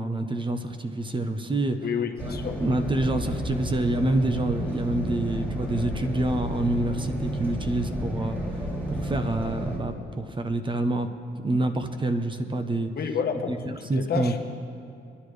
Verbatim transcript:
L'intelligence artificielle aussi. Oui, oui, bien sûr. L'intelligence artificielle, il y a même des gens, il y a même des, tu vois, des étudiants en université qui l'utilisent pour, euh, pour faire, euh, bah, pour faire littéralement n'importe quel, je sais pas, des Oui, voilà, pour des des exercices. tâches.